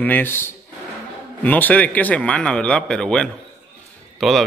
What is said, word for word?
No sé de qué semana, ¿verdad? Pero bueno, todavía.